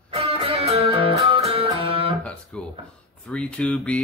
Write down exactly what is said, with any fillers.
That's cool. three two B.